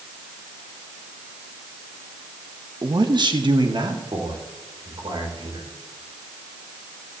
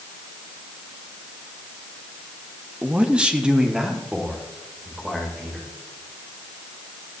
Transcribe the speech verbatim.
What is she doing that for? Inquired Peter.